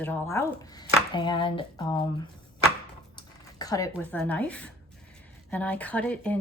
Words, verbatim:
it all out and um, cut it with a knife. And I cut it in